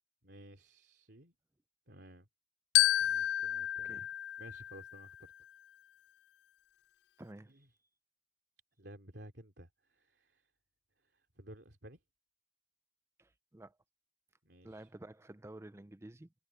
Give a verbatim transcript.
ماشي. تمام تمام تمام تمام اوكي ماشي خلاص انا اخترت. تمام. اللاعب بتاعك انت في الدوري الاسباني؟ لا. اللاعب ماشي. بتاعك في الدوري الانجليزي؟